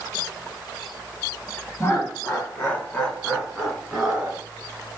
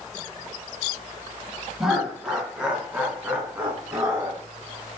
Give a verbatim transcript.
(no speech)